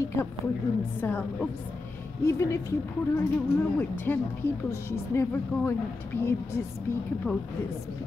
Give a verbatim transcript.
speak up for themselves. Even if you put her in a room with ten people, she's never going to be able to speak about this.